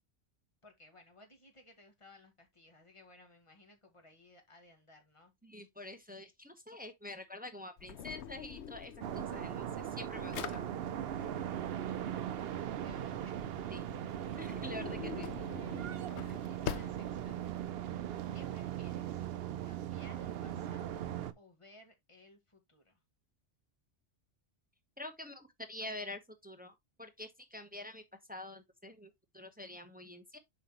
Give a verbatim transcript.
Porque, bueno, vos dijiste que te gustaban los castillos, así que bueno, me imagino que por ahí ha de andar, ¿no? Y por eso, es que no sé, me recuerda como a princesas y todas esas cosas, entonces siempre me gustó. Sí, la verdad que sí. Pregunta sexual. ¿Qué prefieres? ¿Confiar el pasado o ver el futuro? Creo que me gustaría ver al futuro, porque si cambiara mi pasado, entonces mi futuro sería muy incierto.